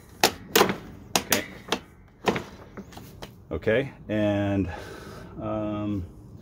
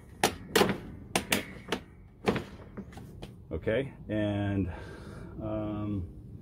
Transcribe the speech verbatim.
Okay. Okay, and um,